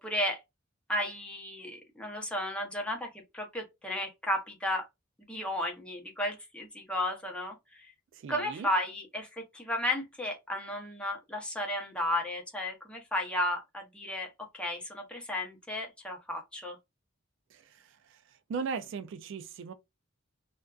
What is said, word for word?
Oppure hai, non lo so, una giornata che proprio te ne capita di ogni, di qualsiasi cosa, no, come Sì. fai effettivamente a non lasciare andare? Cioè, come fai a a dire: "Okay, sono presente, ce la faccio"? Non è semplicissimo.